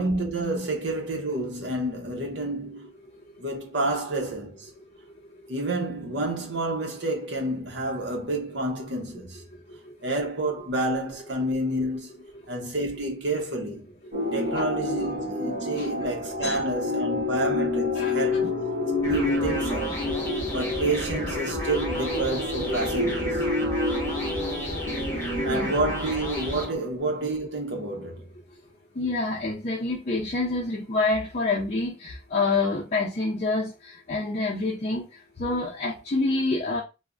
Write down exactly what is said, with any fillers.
to the security rules and written with past lessons. Even one small mistake can have a big consequences. Airport balance convenience and safety carefully. Technology like scanners and biometrics help speed things up, but patience is still required for passengers. And what do you what do- what do you think about it? Yeah, exactly. Patience is required for every uh, passengers and everything. So actually, uh,